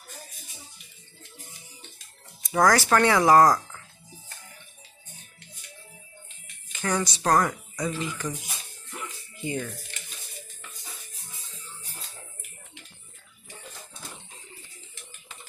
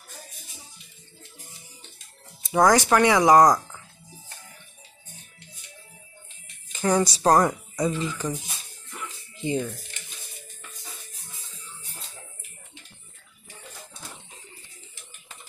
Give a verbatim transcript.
Don't spawn a lot. Can't spawn a vehicle here.